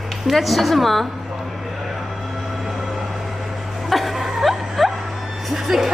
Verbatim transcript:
你在吃什么？